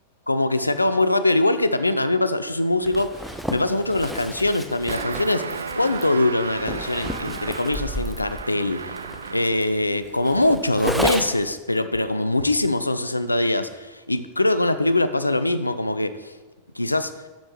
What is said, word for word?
como que se acaba muy rápido, igual que también a mí me pasa, yo soy músico, me pasa mucho con las canciones también. Entonces, ¿cuánto dura una canción que pones un cartel? Eh, como muchos meses, pero, pero como muchísimos son sesenta días. Y creo que con las películas pasa lo mismo, como que quizás